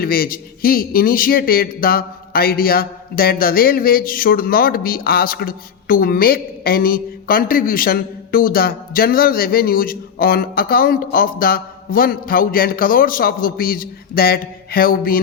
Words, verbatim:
railways. He initiated the idea that the railways should not be asked to make any contribution to the general revenues on account of the one thousand crores of rupees that have been